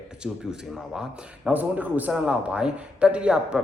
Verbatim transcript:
အကျိုးပြုစေမှာပါနောက်ဆုံးတစ်ခုဆက်လက်လောက်ပိုင်းတတိယ